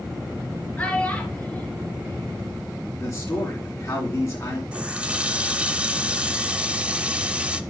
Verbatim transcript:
The story of how these islands